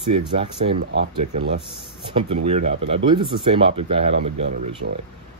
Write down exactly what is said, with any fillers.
It's the exact same optic unless something weird happened. I believe it's the same optic that I had on the gun originally.